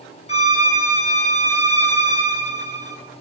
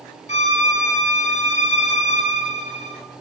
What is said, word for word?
(no speech)